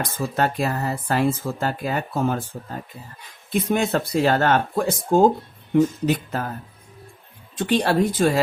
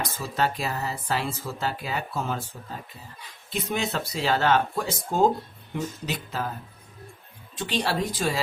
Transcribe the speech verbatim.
Arts होता क्या है, साइंस होता क्या है, कॉमर्स होता क्या है, किसमें सबसे ज़्यादा आपको स्कोप दिखता है। क्योंकि अभी जो है